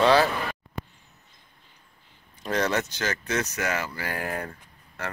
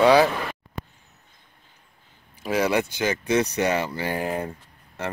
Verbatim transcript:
Alright? Yeah, let's check this out, man.